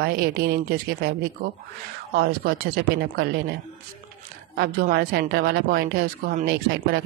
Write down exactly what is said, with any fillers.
Eighteen inches के fabric को और इसको अच्छे से पिन अप कर लेना है। अब जो हमारा सेंटर वाला पॉइंट है उसको हमने एक साइड पर रख